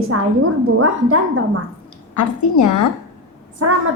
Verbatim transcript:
sayur, buah, dan tomat. Artinya, selamat